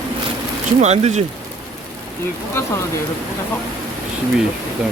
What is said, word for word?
죽으면 안 되지. 이거 꽂아서 하면 돼요. 이렇게 꽂아서. 십이, 그다음